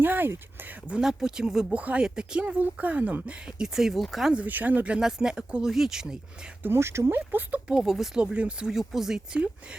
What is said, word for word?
вона потім вибухає таким вулканом. І цей вулкан, звичайно, для нас не екологічний. Тому що ми поступово висловлюємо свою позицію.